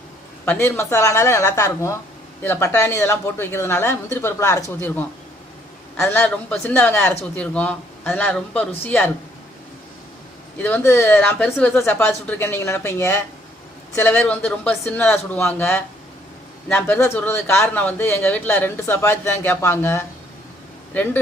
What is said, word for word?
பன்னீர் மசாலானால நல்லா தான் இருக்கும். இதில் பட்டாணி இதெல்லாம் போட்டு வைக்கிறதுனால முந்திரி பருப்புலாம் அரைச்சி ஊற்றிருக்கோம். அதெல்லாம் ரொம்ப சின்ன வெங்காயம் அரைச்சி ஊற்றிருக்கோம். அதெல்லாம் ரொம்ப ருசியாக இருக்கும். இது வந்து நான் பெருசு பெருசாக சப்பாத்தி சுட்டுருக்கேன்னு நீங்கள் நினைப்பீங்க. சில பேர் வந்து ரொம்ப சின்னதாக சுடுவாங்க. நான் பெருசாக சுடுறதுக்கு காரணம் வந்து எங்கள் வீட்டில் ரெண்டு சப்பாத்தி தான் கேட்பாங்க. ரெண்டு